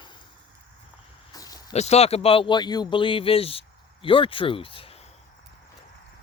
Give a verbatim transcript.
Let's talk about what you believe is your truth.